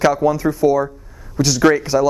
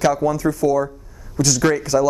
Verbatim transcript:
Calc one through four, which is great because I love